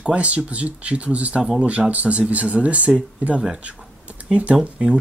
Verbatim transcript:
quais tipos de títulos estavam alojados nas revistas da D C e da Vertigo. Então, em